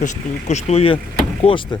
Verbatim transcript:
коштує кошти.